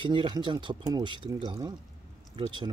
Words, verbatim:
비닐 한 장 덮어 놓으시든가 그렇죠.